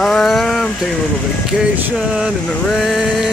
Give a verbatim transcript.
I'm taking a little vacation in the rain.